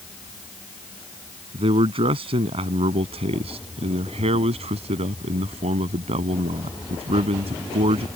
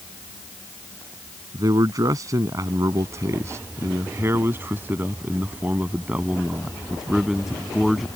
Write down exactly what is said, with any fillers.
They were dressed in admirable taste, and their hair was twisted up in the form of a double knot, with ribbons of gorgeous